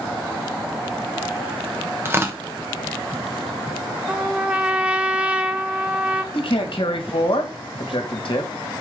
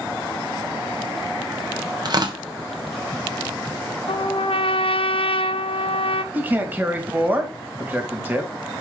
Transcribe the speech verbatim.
You can't carry four. Objective tip.